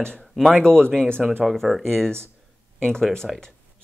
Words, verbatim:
My goal as being a cinematographer is in clear sight.